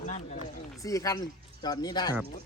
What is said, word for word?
สี่คันจอดนี้ได้